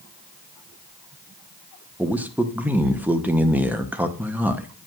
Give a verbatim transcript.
A wisp of green floating in the air caught my eye.